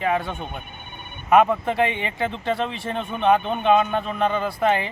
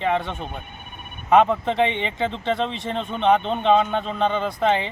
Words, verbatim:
अर्जासोबत. हा फक्त काही एकट्या दुकट्याचा विषय नसून हा दोन गावांना जोडणारा रस्ता आहे.